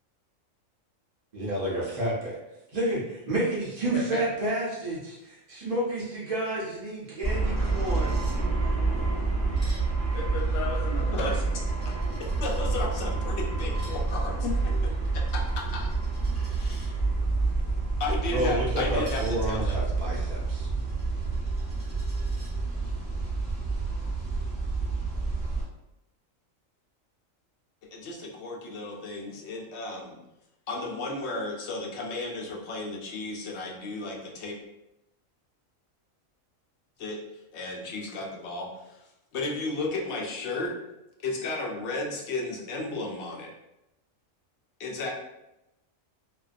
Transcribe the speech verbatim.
Yeah, like a fat bastard. Look at making two fat bastards smoking cigars and eating candy corn. That, that, that was those are some pretty big words. I did oh, have, I did have to tell that biceps. Just the quirky little things. It um on the one where so the Commanders were playing the Chiefs and I do like the tape it and Chiefs got the ball. But if you look at my shirt, it's got a Redskins emblem on it. It's at